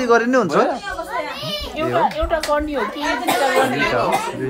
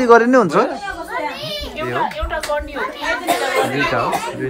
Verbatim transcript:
गरे नि हुन्छ ए हो दुईटा हो